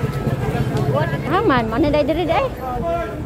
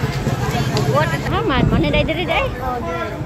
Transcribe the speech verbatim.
Main mana dari dari deh.